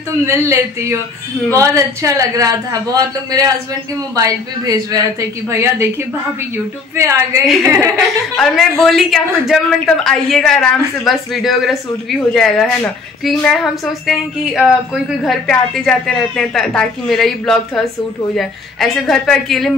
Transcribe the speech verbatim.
तुम मिल लेती हो। बहुत अच्छा लग रहा था। बहुत लोग मेरे हस्बैंड के मोबाइल पे भेज रहे थे कि भैया देखिए भाभी यूट्यूब पे आ गए। और मैं बोली कि आपको जब मन तब आइएगा आराम से, बस वीडियो वगैरह शूट भी हो जाएगा, है ना। क्योंकि मैं हम सोचते हैं कि आ, कोई कोई घर पे आते जाते रहते हैं ता, ताकि मेरा ही ब्लॉग थोड़ा शूट हो जाए। ऐसे घर पे अकेले